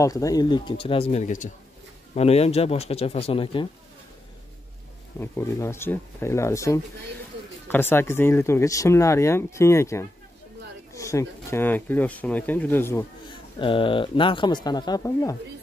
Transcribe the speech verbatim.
olti dan ellik ikkinchi razmergacha. Mana bu ham ja boshqacha fason ekan. Ko'ringlarchi, taylari ham qirq sakkiz dan ellik to'rt gacha, shimlari ham keng ekan. Shim, klyosh shim ekan, juda zo'r. Narximiz qanaqa, apa bular?